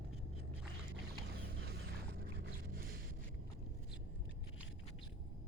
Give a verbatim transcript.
(no speech)